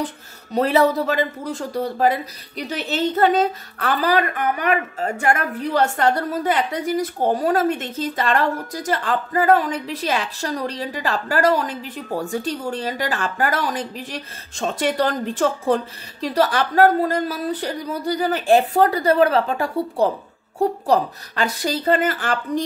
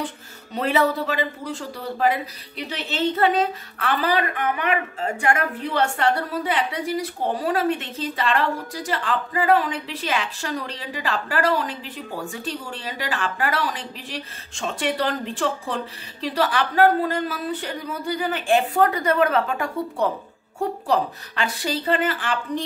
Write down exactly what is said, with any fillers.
মহিলা হতে পারেন, পুরুষ হতে পারেন, কিন্তু এইখানে আমার আমার যারা ভিউয়ার্স তাদের মধ্যে একটা জিনিস কমন আমি দেখি, তারা হচ্ছে যে আপনারা অনেক বেশি অ্যাকশন ওরিয়েন্টেড, আপনারা অনেক বেশি পজিটিভ ওরিয়েন্টেড, আপনারা অনেক বেশি সচেতন বিচক্ষণ, কিন্তু আপনার মনের মানুষের মধ্যে যেন এফোর্ট দেওয়ার ব্যাপারটা খুব কম খুব কম আর সেইখানে আপনি